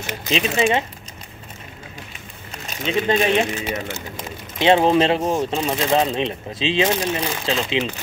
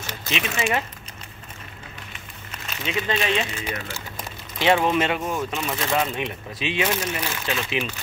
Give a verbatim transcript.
ये कितने का है? ये कितने का है? यार वो मेरे को इतना मज़ेदार नहीं लगता, चाहिए वो ले लेना। चलो तीन